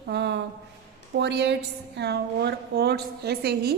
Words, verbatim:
पोरिएट्स और ओट्स ऐसे ही